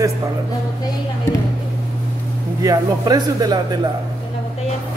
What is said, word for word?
Esta, ¿verdad? La botella y la media botella. Ya, los precios de la... De la